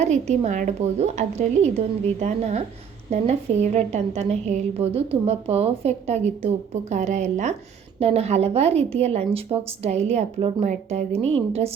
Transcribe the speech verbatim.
ರೀತಿ ಮಾಡ್ಬೋದು. ಅದರಲ್ಲಿ ಇದೊಂದು ವಿಧಾನ ನನ್ನ ಫೇವ್ರೆಟ್ ಅಂತಲೇ ಹೇಳ್ಬೋದು. ತುಂಬ ಪರ್ಫೆಕ್ಟಾಗಿತ್ತು ಉಪ್ಪು ಖಾರ ಎಲ್ಲ. ನಾನು ಹಲವಾರು ರೀತಿಯ ಲಂಚ್ ಬಾಕ್ಸ್ ಡೈಲಿ ಅಪ್ಲೋಡ್ ಮಾಡ್ತಾಯಿದ್ದೀನಿ. ಇಂಟ್ರೆಸ್ಟ್